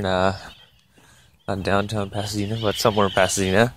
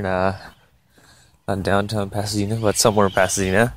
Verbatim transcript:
Uh, not downtown Pasadena, but somewhere in Pasadena.